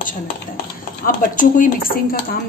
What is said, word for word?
अच्छा लगता है। आप बच्चों को ये मिक्सिंग का काम